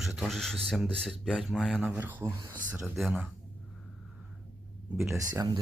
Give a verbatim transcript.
Вже теж щось сімдесят п'ять має наверху, середина біля сімдесят.